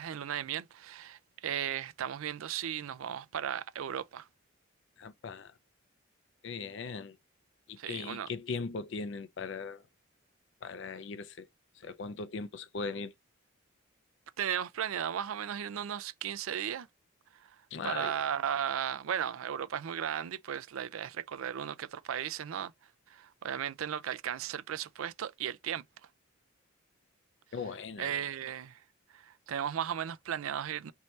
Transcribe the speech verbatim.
en luna de miel, eh, estamos viendo si nos vamos para Europa. Apa, qué bien. ¿Y Sí, qué, uno. qué tiempo tienen para, para irse? O sea, ¿cuánto tiempo se pueden ir? Tenemos planeado más o menos irnos unos quince días Ay, para... Bueno, Europa es muy grande y pues la idea es recorrer uno que otros países, ¿no? Obviamente en lo que alcance el presupuesto y el tiempo. qué bueno. Eh, tenemos más o menos planeados irnos